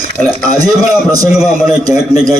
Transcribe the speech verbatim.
અને આજે પણ આ પ્રસંગમાં મને ક્યાંક ને ક્યાંક